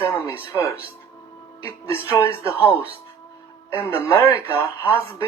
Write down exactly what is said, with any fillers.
enemies first. It destroys the host. And America has been